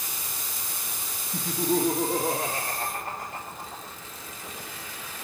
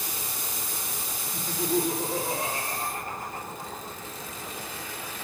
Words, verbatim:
(no speech)